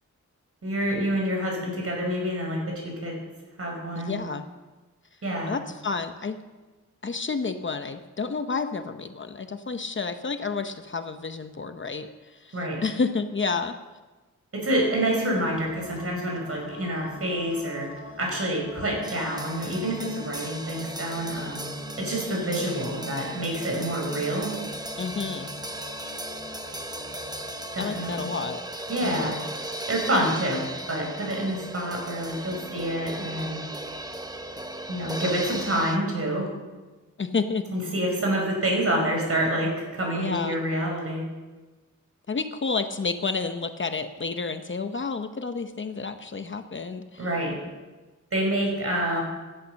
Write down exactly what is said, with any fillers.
You're you and your husband together maybe, and then, like, the two kids have one. Yeah. Yeah. That's fun. I I should make one. I don't know why I've never made one. I definitely should. I feel like everyone should have a vision board, right? Right. Yeah. It's a a nice reminder 'cause sometimes when it's, like, in our face or actually put down, even if it's writing things down, um, it's just the visual that makes it more real. Mhm. I like that a Definitely. lot. Yeah. They're fun too, but put it in a spot where, like, you'll see it and you know, give it some time too and see if some of the things on there start, like, coming into Yeah. your reality. That'd be cool, like, to make one and then look at it later and say, "Oh, wow, look at all these things that actually happened." Right. They make, um